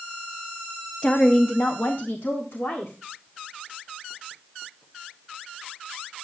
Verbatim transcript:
Tartarin did not want to be told twice.